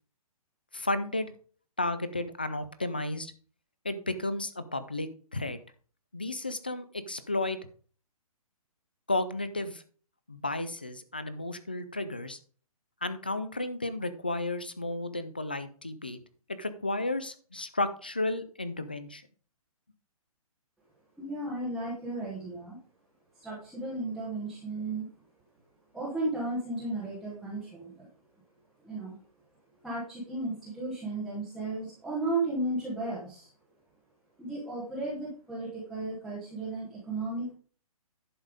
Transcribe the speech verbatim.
Funded, targeted, and optimized, it becomes a public threat. These systems exploit cognitive biases and emotional triggers, and countering them requires more than polite debate. It requires structural intervention. Yeah, I like your idea. Structural intervention often turns into narrative control. You know, fact checking institutions themselves are not immune to bias. They operate with political, cultural, and economic